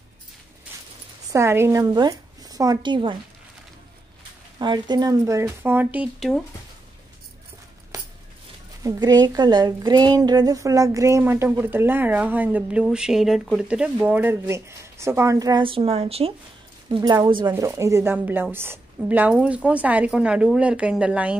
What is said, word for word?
Saree number forty-one. Arthi number forty-two. Grey color. Grey endradhu full grey mattum kuduthalla alaga in the blue shaded kuduthittu border grey. So contrast matching blouse vandrum. Idhu dhaan blouse. Blouse ko saree ko naduvula irukka in the line